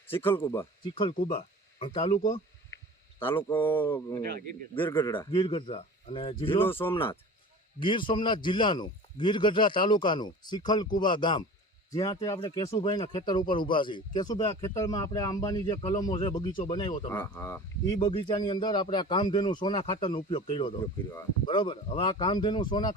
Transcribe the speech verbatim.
ચિખલકુબા ચિખલકુબા તાલુકો તાલુકો ગીરગઢડા ગીરગઢડા અને જિલ્લો સોમનાથ ગીર સોમનાથ જિલ્લાનું ગીરગઢડા તાલુકાનું ચિખલકુબા ગામ જ્યાં તે આપણે કેશુભાઈના ખેતર ઉપર ઊભા છીએ. કેશુભાઈ, આ ખેતરમાં આપણે આંબાની જે કલમો છે, બગીચો બનાવ્યો તમે, એ બગીચાની અંદર આપણે આ કામધેનુ સોના ખાતરનો ઉપયોગ કર્યો હતો, બરોબર? હવે આ કામધેનુ સોના